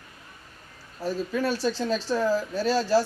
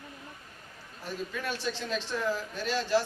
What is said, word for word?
அதுக்கு penal section extra நிறையா ஜாஸ்தி